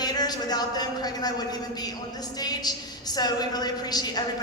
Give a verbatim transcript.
Without them, Craig and I wouldn't even be on this stage, so we really appreciate everybody.